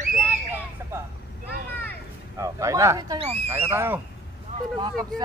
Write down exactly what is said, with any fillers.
Oh, kain na. Kain na tayo.